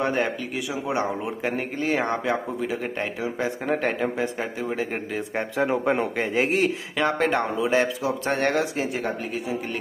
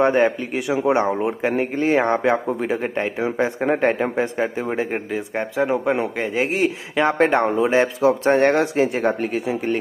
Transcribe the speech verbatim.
बाद एप्लीकेशन को डाउनलोड करने के लिए यहाँ पे आपको वीडियो के टाइटल में प्रेस करना है। टाइटल में प्रेस करते हुए वीडियो के डिस्क्रिप्शन ओपन होकर आ जाएगी। यहाँ पे डाउनलोड एप्स का ऑप्शन आ जाएगा। उसके नीचे एप्लीकेशन की लिंक